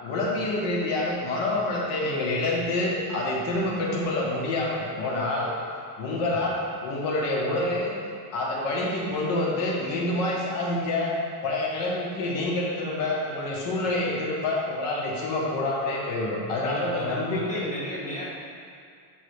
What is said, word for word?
உளவியல் ரீதியாக மனோபலத்தை நீங்கள் இழந்து, அதை திரும்ப பெற்றுக்கொள்ள முடியாமல் போனால், உங்களால் உங்களுடைய உடலை அதன் வழிக்கு கொண்டு வந்து மீண்டுமாய் சாதிக்க, பழைய நிலைமைக்கு நீங்கள் திரும்ப, உங்களுடைய சூழ்நிலையை திருப்ப உங்களால நிச்சயமா கூடாமலே போய்விடும். அதனால தான் அந்த நம்பிக்கை